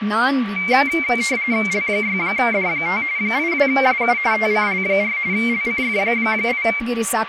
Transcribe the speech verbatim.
ನಾನ್ ವಿದ್ಯಾರ್ಥಿ ಪರಿಷತ್ನೋರ್ ಜೊತೆಗ್ ಮಾತಾಡೋವಾಗ ನಂಗ್ ಬೆಂಬಲ ಕೊಡಕ್ಕಾಗಲ್ಲ ಅಂದ್ರೆ ನೀವ್ ತುಟಿ ಎರಡ್ ಮಾಡ್ದೇ ತೆಪ್ಪ್ಗಿರಿ ಸಾಕು.